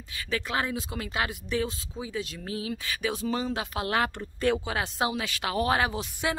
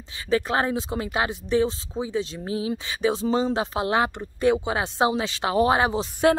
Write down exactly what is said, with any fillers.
Declara aí nos comentários: Deus cuida de mim. Deus manda falar para o teu coração nesta hora. Você não